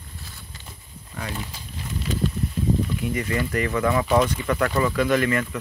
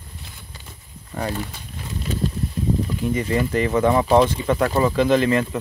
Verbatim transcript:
Ali. Um pouquinho de vento aí. Vou dar uma pausa aqui para estar colocando o alimento.